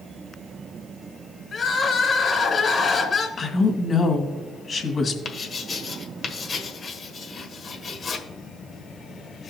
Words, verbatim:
I don't know. She was...